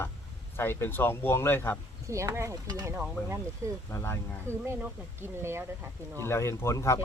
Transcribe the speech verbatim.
ใส่เป็นซองบวงเลยครับที่อาม่าให้พี่ให้น้องเบิ่งนั่นนี่คือละลายง่ายคือแม่นกน่ะกินแล้วเด้อค่ะพี่น้องกินแล้วเห็นผลครับ